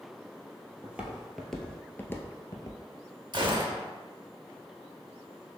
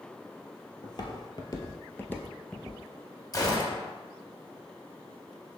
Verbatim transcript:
(no speech)